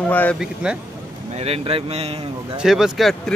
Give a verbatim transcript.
हुआ है अभी कितना है? मेरिन ड्राइव में होगा छह बज के